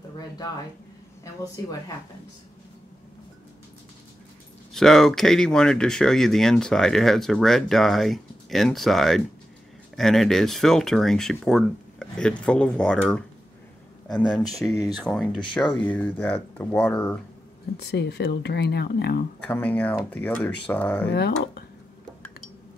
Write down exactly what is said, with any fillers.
the red dye, and we'll see what happens. So Katie wanted to show you the inside. It has a red dye inside, and it is filtering. She poured it full of water, and then she's going to show you that the water... Let's see if it'll drain out now. Coming out the other side. Well,